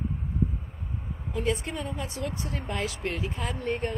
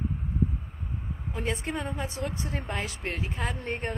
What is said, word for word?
Und jetzt gehen wir nochmal zurück zu dem Beispiel. Die Kartenlegerin